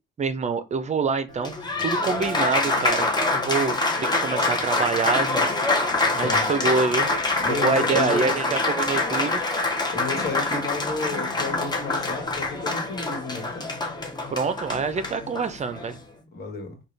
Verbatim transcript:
Meu irmão, eu vou lá então, tudo combinado, cara. Eu vou ter que começar a trabalhar, já. A gente pegou aí, pegou a ideia aí, a gente já combinou tudo. Pronto, aí a gente vai conversando, né? Valeu.